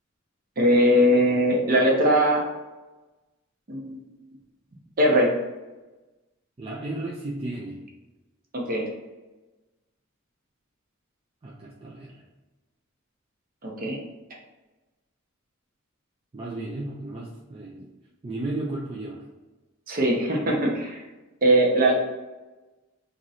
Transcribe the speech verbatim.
Eh, la letra R. La R sí tiene. Ok, Acá está la R. ok. Vas bien, ¿eh? Porque nomás eh, ni medio cuerpo llevas. Sí. Eh, la,